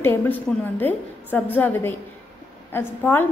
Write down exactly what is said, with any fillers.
table spoon வந்து சப்ஜா விதை பால்